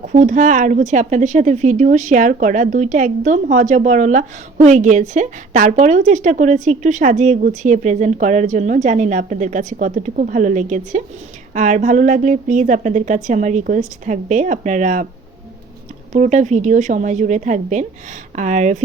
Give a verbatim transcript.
ক্ষুধা আর হচ্ছে আপনাদের সাথে ভিডিও শেয়ার করা দুইটা একদম হজবরলা হয়ে গিয়েছে। তারপরেও চেষ্টা করেছি একটু সাজিয়ে গুছিয়ে প্রেজেন্ট করার জন্য। জানি না আপনাদের কাছে কতটুকু ভালো লেগেছে, আর ভালো লাগলে প্লিজ আপনাদের কাছে আমার রিকোয়েস্ট থাকবে আপনারা পুরোটা ভিডিও সময় জুড়ে থাকবেন। আর